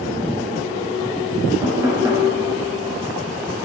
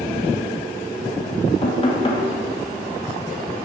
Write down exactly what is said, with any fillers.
(no speech)